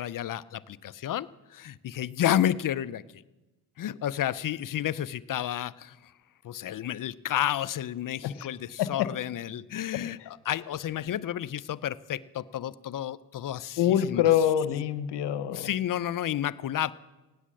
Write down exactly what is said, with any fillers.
ya la, la aplicación, dije, ya me quiero ir de aquí. O sea, sí, sí necesitaba pues el, el caos, el México, el desorden, el... Ay, o sea, imagínate Beverly Hills todo perfecto, todo, todo, todo así. Pulcro, limpio. Sí, no, no, no, inmaculado.